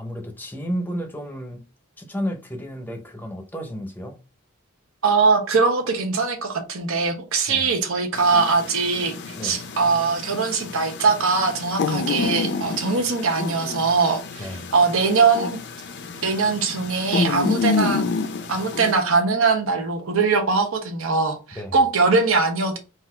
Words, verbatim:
아무래도 지인분을 좀 추천을 드리는데 그건 어떠신지요? 아, 그런 것도 괜찮을 것 같은데, 네, 혹시 저희가 아직, 네, 어, 결혼식 날짜가 정확하게 어, 정해진 게 아니어서, 네. 어, 내년, 내년 중에 아무 데나, 아무 때나 가능한 날로 고르려고 하거든요. 네. 꼭 여름이 아니어도